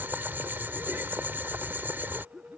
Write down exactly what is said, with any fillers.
(no speech)